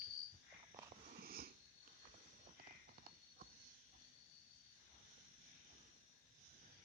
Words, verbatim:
(no speech)